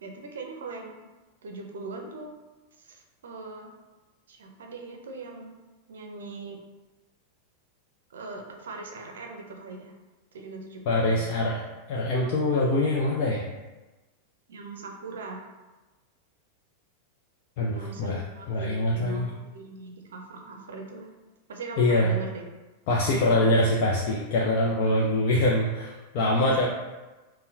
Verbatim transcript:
ya tapi kayaknya kalau yang tujuh puluhan tuh uh, siapa deh itu yang nyanyi uh, Faris R M gitu kali ya, itu juga tujuh puluh. Faris R M tuh lagunya yang mana ya? Yang Sakura. Aduh, nggak nggak ingat lagi. Di cover cover itu pasti kamu iya. pernah dengar deh. Pasti pernah dengar sih pasti, karena kalau lagu yang lama